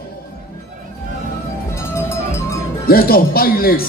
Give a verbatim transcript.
de estos bailes